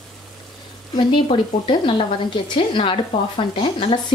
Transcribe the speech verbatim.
வெந்தய பொடி போட்டு நல்லா வதக்கியாச்சு. நான் அடுப்பு ஆஃப் பண்ணிட்டேன். நல்லா